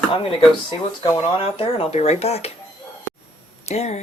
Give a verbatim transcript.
I'm going to go see what's going on out there, and I'll be right back. All right.